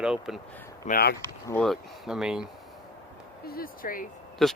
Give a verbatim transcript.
open. I mean, I look. I mean, it's just trees. Just